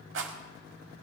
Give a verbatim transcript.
(no speech)